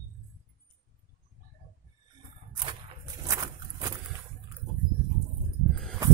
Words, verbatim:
(no speech)